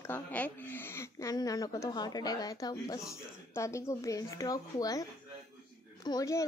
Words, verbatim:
का है। नाना नाना को तो हार्ट अटैक आया था, बस दादी को ब्रेन स्ट्रोक हुआ है, हो जाएगा।